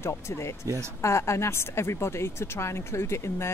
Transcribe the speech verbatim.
adopted it, yes. uh, and asked everybody to try and include it in their